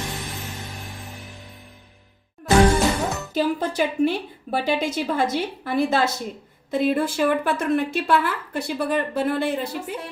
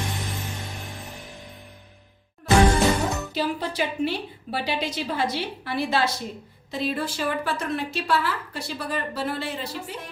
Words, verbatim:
Camp चटणी, बटाट्याची भाजी आणि दाशी. तर व्हिडिओ शेवटपासून नक्की पहा कशी बघ बनवली रेसिपी.